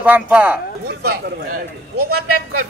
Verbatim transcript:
Pampa.